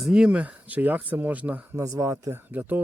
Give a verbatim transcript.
зніме, чи як це можна назвати, для того,